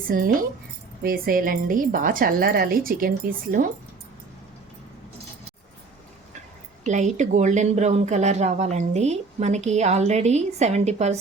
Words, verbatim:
పీసుల్ని వేసేయాలండి. బాగా చల్లారాలి చికెన్ పీసులు. Light golden brown colour రావాలండి. మనకి ఆల్రెడీ సెవెంటీ పర్సెంట్